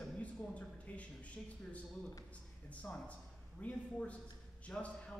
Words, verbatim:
A musical interpretation of Shakespeare's soliloquies and sonnets reinforces just how